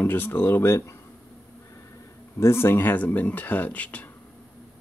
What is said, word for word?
just a little bit. This thing hasn't been touched